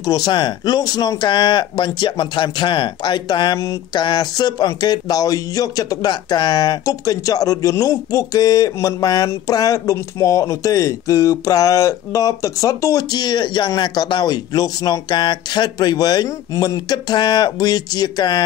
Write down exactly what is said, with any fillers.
ครัวซาลูกสนองกาบัญเจบันทามท่าไปตามกาเซิร์ฟอังเกตดอยยกจัตุดะกากุบกันเจาะรถยนต์นู้พวกเกมันบานปลาดมทมอหนุเตคือปลาดอบตึกซอตัวเจียอย่างนาเกาะดอยลูกสนองกาแคดไปเว้นมันกัดทาวีเจียกา